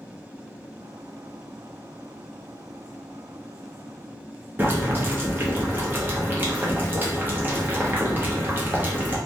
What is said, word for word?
(no speech)